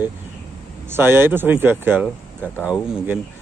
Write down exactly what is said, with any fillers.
Saya itu sering gagal, nggak tahu mungkin